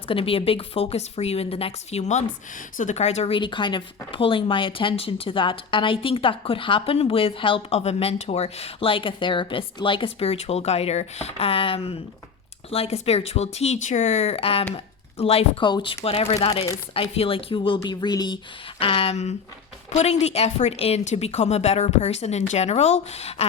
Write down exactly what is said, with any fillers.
going to be a big focus for you in the next few months. So the cards are really kind of pulling my attention to that. And I think that could happen with help of a mentor, like a therapist, like a spiritual guider, um, like a spiritual teacher, um, life coach, whatever that is. I feel like you will be really um, putting the effort in to become a better person in general. Um,